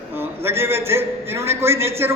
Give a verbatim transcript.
लगे हुए थे। इन्होंने कोई नेचर